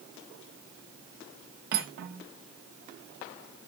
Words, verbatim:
(no speech)